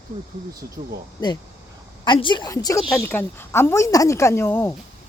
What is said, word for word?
불빛이 주고. 네. 안 찍어 안 찍었다니까요. 안 보인다니까요.